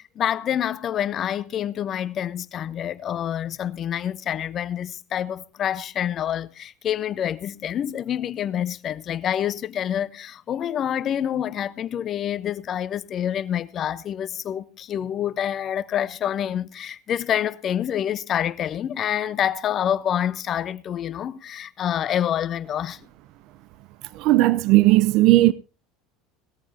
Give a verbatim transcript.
Back then, after when I came to my tenth standard or something, ninth standard, when this type of crush and all came into existence, we became best friends. Like I used to tell her, "Oh my God, do you know what happened today? This guy was there in my class. He was so cute. I had a crush on him." This kind of things we started telling, and that's how our bond started to, you know, uh, evolve and all. Oh, that's really sweet.